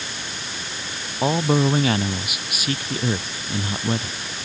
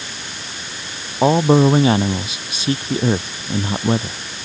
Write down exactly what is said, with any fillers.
All burrowing animals seek the earth in hot weather.